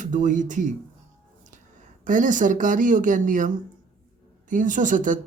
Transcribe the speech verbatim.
दो ही थी। पहले सरकारी हो गया नियम तीन सौ सतहत्तर